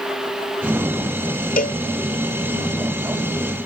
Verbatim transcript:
(no speech)